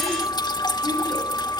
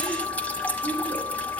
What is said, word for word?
(no speech)